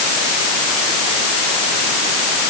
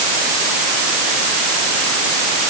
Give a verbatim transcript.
(no speech)